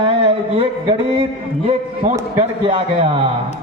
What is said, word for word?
एक गणित एक सोच कर किया गया।